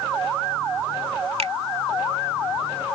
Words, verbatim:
(no speech)